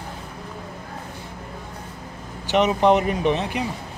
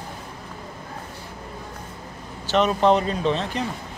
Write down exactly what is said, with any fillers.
चारों power window है क्या ना।